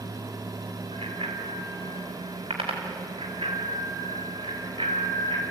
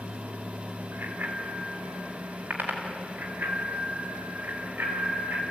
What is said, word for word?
(no speech)